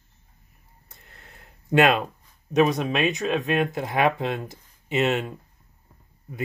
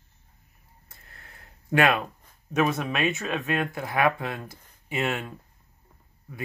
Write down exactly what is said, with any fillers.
Now, there was a major event that happened in